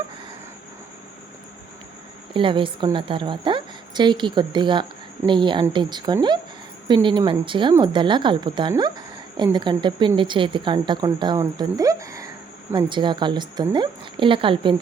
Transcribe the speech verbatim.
ఇలా వేసుకున్న తర్వాత చేయికి కొద్దిగా నెయ్యి అంటించుకొని పిండిని మంచిగా ముద్దలా కలుపుతాను. ఎందుకంటే పిండి చేతికి అంటకుండా ఉంటుంది, మంచిగా కలుస్తుంది. ఇలా కలిపిన